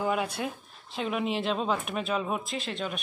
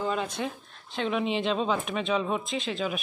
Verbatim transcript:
খাবার আছে সেগুলো নিয়ে যাব। বাথরুমে জল ভরছি, সেই জলের